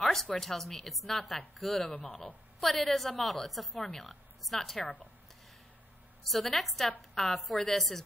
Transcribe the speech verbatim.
R-squared tells me it's not that good of a model, but it is a model. It's a formula. It's not terrible. So the next step uh, for this is